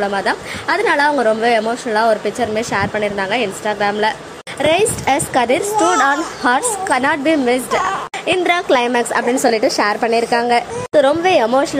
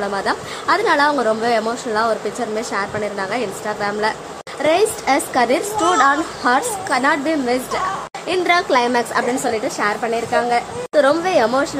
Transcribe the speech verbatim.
தான். அதனால அவங்க ரொம்ப எமோஷனலா ஒரு பிக்சருமே ஷேர் பண்ணியிருந்தாங்க இன்ஸ்டாகிராம்ல. Raised as Kadir stood on horse cannot be missed in the climax அப்படின்னு சொல்லிட்டு ஷேர் பண்ணியிருக்காங்க. ரொம்ப எமோஷனல்